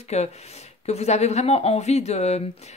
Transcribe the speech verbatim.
que, que vous avez vraiment envie de,